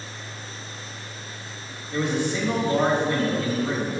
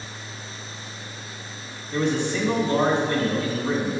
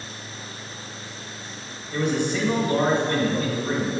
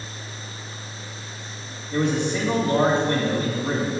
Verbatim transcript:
There was a single large window in the room.